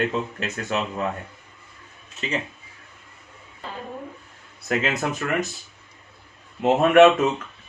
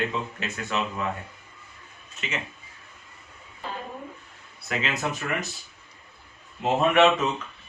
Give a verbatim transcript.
देखो कैसे सॉल्व हुआ है, ठीक है। Second some students, Mohan Rao took